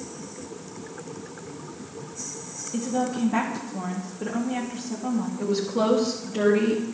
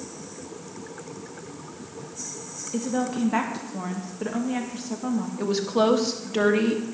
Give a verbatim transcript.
Isabel came back to Florence, but only after several months. It was close, dirty,